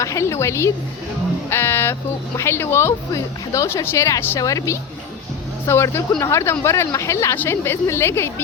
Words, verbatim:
محل وليد آه في محل واو في حداشر شارع الشواربي. صورت لكم النهارده من بره المحل عشان باذن الله جايبين